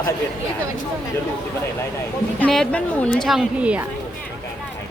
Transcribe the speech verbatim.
เน็ตมันหมุนช่องพี่อ่ะ